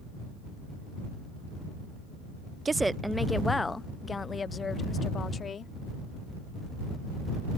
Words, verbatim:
Kiss it and make it well, gallantly observed Mister Baldtree.